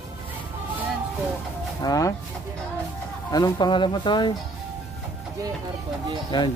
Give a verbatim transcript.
Yan po. Ha? Anong pangalan mo, Toy? J R po. J R. Yan.